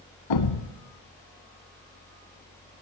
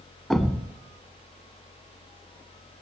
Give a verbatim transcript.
(no speech)